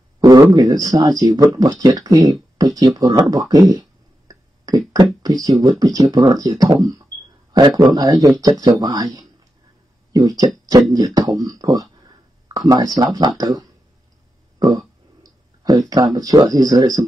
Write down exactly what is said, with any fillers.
hướng về xa chỉ vượt bỏ chết cái bây giờ bỏ rót bỏ cái cái cách bây giờ vượt bây giờ bỏ rót chỉ thông ai còn ai vô chất cho vài vô chất chân gì thông của không ai slap lại đâu rồi tại một chỗ gì rồi